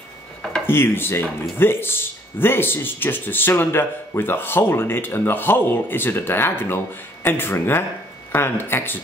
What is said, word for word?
using this. This is just a cylinder with a hole in it, and the hole is at a diagonal, entering there and exiting